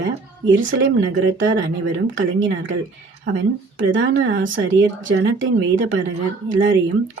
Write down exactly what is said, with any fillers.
எருசலேம் நகரத்தார் அனைவரும் கலங்கினார்கள். அவன் பிரதான ஆசாரியர் ஜனத்தின் வேத பாரகர் எல்லாரையும்